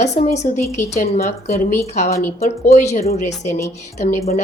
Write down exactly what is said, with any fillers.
આ સમય સુધી કિચનમાં ગરમી ખાવાની પણ કોઈ જરૂર રહેશે નહીં. તમને બના